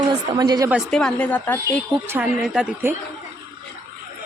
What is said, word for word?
म्हणजे जे बस्ते बांधले जातात ते खूप छान मिळतात इथे.